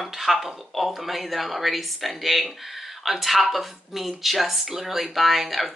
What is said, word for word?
on top of all the money that I'm already spending, on top of me just literally buying a